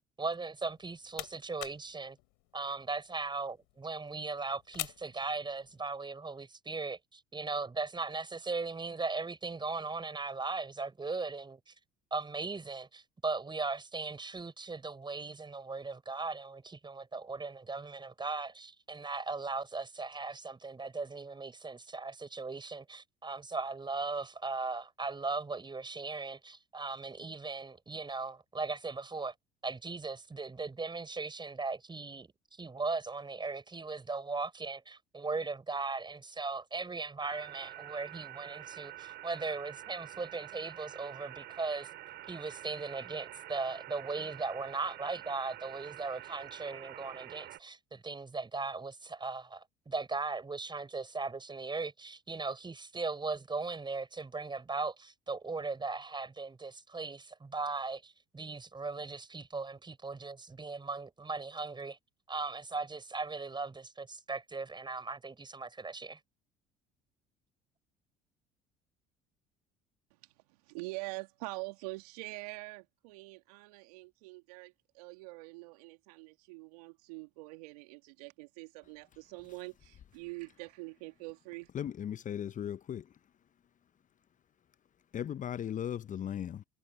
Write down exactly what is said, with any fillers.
wasn't some peaceful situation. Um, that's how when we allow peace to guide us by way of Holy Spirit, you know, that's not necessarily means that everything going on in our lives are good and amazing, but we are staying true to the ways and the word of God, and we're keeping with the order and the government of God, and that allows us to have something that doesn't even make sense to our situation. Um, so I love, uh, I love what you were sharing, um, and even, you know, like I said before, like Jesus, the the demonstration that he he was on the earth, he was the walking word of God, and so every environment where he went into, whether it was him flipping tables over because he was standing against the the ways that were not like God, the ways that were contrary and going against the things that God was uh that God was trying to establish in the earth, you know, he still was going there to bring about the order that had been displaced by these religious people and people just being mon- money hungry. Um, and so I just I really love this perspective, and um, I thank you so much for that share. Yes, powerful share, Queen Anna and King Derek. Uh, you already know anytime that you want to go ahead and interject and say something after someone, you definitely can feel free. Let me let me say this real quick. Everybody loves the lamb.